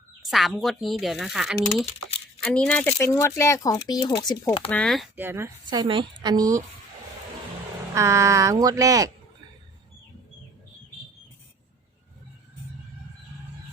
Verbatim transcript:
สามงวดนี้เดี๋ยวนะคะอันนี้อันนี้น่าจะเป็นงวดแรกของปีหกสิบหกนะเดี๋ยวนะใช่ไหมอันนี้อ่างวดแรก